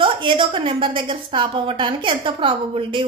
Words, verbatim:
ఏదో ఒక నెంబర్ దగ్గర స్టాప్ అవ్వడానికి ఎంత ప్రాబబిలిటీ